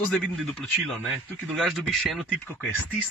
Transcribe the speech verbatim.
zdaj vidim, da je doplačilo, ne? Tukaj drugače dobiš še eno tipko, ko je stisnjeno.